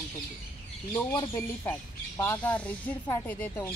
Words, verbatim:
ఉంటుంది. Lower belly fat, బాగా rigid fat ఏదైతే